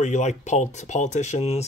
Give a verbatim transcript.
or you like polit politicians